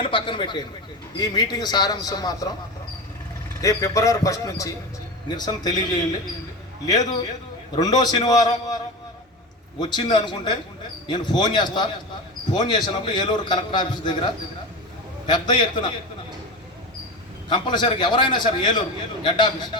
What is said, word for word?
పక్కన పెట్టేది. ఈ మీటింగ్ సారాంశం మాత్రం రేపు ఫిబ్రవరి ఫస్ట్ నుంచి నిరసన తెలియజేయండి. లేదు రెండో శనివారం వచ్చింది అనుకుంటే నేను ఫోన్ చేస్తా. ఫోన్ చేసినప్పుడు ఏలూరు కలెక్టర్ ఆఫీస్ దగ్గర పెద్ద ఎత్తున కంపల్సరీగా ఎవరైనా సరే ఏలూరు హెడ్ ఆఫీస్